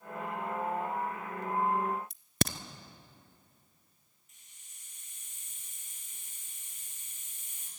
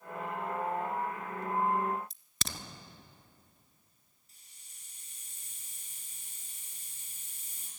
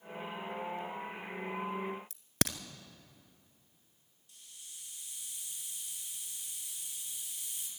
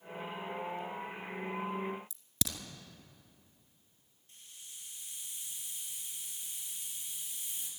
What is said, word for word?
(no speech)